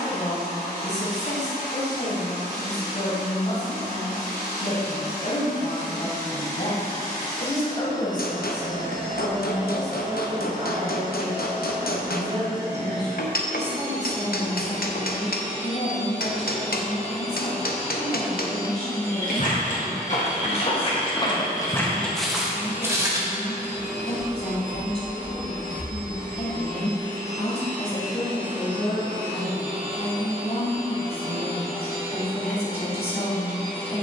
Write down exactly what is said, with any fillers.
The success of failure is probably possible, making every one of them there. It is always possible to organize a whole fire and convert the energy. It's like extending something in any culture inside and the machinery.